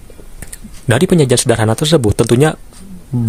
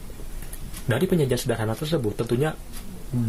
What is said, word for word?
Dari penyajian sederhana tersebut tentunya